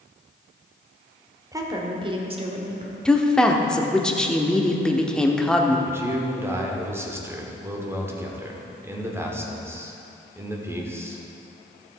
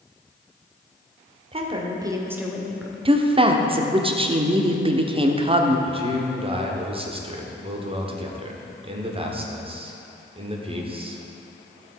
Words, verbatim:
Two facts of which she immediately became cognizant. June died with a sister. Will dwell together in the vastness, in the peace,